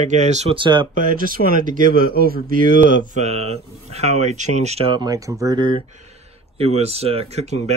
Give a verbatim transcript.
Hey guys, what's up? I just wanted to give an overview of uh, how I changed out my converter. It was uh, cooking back